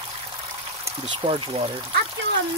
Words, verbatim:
the sparge water. Up to a